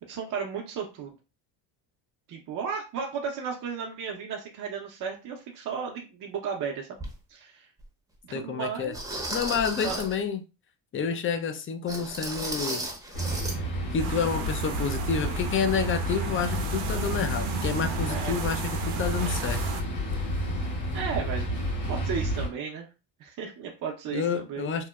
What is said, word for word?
Eu sou um cara muito sortudo. Tipo, ah, vai acontecendo as coisas na minha vida assim que vai dando certo e eu fico só de, de boca aberta, sabe? Sei como é que é. Não, mas às vezes também eu enxergo assim como sendo que tu é uma pessoa positiva, porque quem é negativo acha que tudo tá dando errado. Quem é mais positivo acha que tudo tá dando certo. É, mas pode ser isso também, né? Pode ser isso eu, também. Eu acho